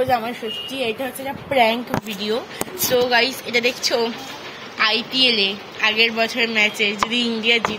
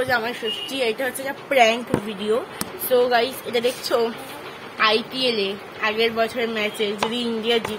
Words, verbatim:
আমার ষষ্ঠী, এটা হচ্ছে একটা প্র্যাঙ্ক ভিডিও। সো গাইস এটা দেখছো আইপিএল এ আগের বছরের ম্যাচে যদি ইন্ডিয়া জিত